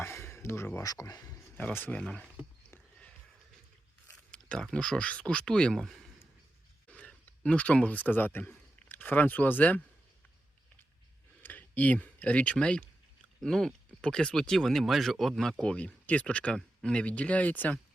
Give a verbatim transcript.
Дуже важко рослинам. Так, ну що ж, скуштуємо. Ну що можу сказати? Франсуазе і Річмей, ну, по кислоті вони майже однакові. Кісточка не відділяється.